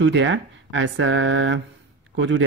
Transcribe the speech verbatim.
to there as uh, go to the